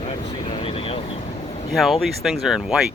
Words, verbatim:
I haven't seen anything else. Yeah, all these things are in white.